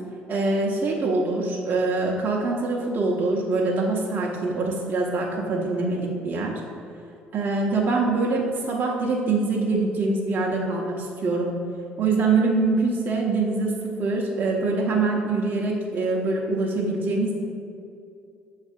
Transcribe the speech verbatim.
Eee, şey de olur, eee, kalkan tarafı da olur. Böyle daha sakin, orası biraz daha kafa dinlemelik bir yer. Eee, ya, ben, böyle, sabah direkt denize girebileceğimiz bir yerde kalmak istiyorum. O yüzden, böyle, mümkünse denize sıfır, eee, böyle, hemen yürüyerek, eee, böyle, ulaşabileceğimiz